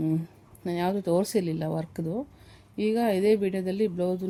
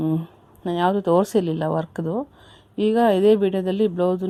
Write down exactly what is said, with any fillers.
ನಾನು ಯಾವುದು ತೋರಿಸಿರಲಿಲ್ಲ ವರ್ಕ್ದು. ಈಗ ಇದೇ ವಿಡಿಯೋದಲ್ಲಿ ಬ್ಲೌಸು